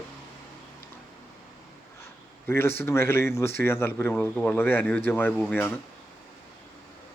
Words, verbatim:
Real estate മേഖലയിൽ invest ചെയ്യാൻ താല്പര്യമുള്ളവർക്ക് വളരെ അനുയോജ്യമായ ഭൂമിയാണ്.